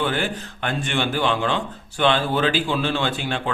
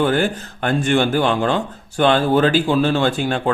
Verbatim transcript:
ஒரு அஞ்சு வந்து வாங்கணும். ஸோ அது ஒரு அடிக்கு ஒன்றுன்னு வச்சிங்கன்னா கூட